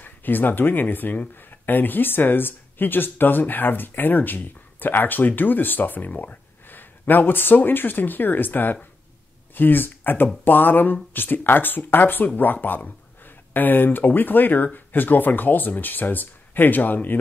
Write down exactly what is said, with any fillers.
He's not doing anything. And he says he just doesn't have the energy to actually do this stuff anymore. Now, what's so interesting here is that he's at the bottom, just the absolute rock bottom. And a week later, his girlfriend calls him and she says, "Hey, John, you know,